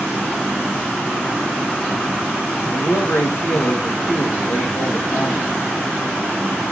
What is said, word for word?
The lingering feeling of the tears really hold upon me.